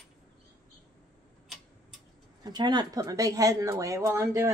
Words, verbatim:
I'm trying not to put my big head in the way while I'm doing